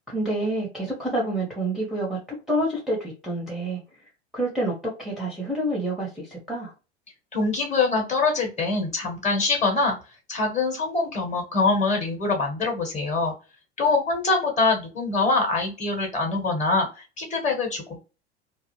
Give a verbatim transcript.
근데 계속하다 보면 동기부여가 뚝 떨어질 때도 있던데 그럴 땐 어떻게 다시 흐름을 이어갈 수 있을까? 동기부여가 떨어질 땐 잠깐 쉬거나 작은 성공 경험, 경험을 일부러 만들어 보세요. 또 혼자보다 누군가와 아이디어를 나누거나 피드백을 주고